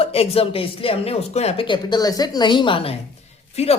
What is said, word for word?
Exam थे, इसलिए हमने उसको यहाँ पे कैपिटल एसेट नहीं माना है। फिर